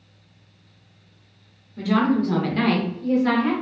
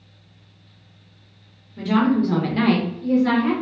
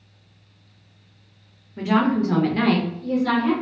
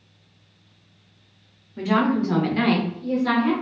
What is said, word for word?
When John comes home at night, he has not had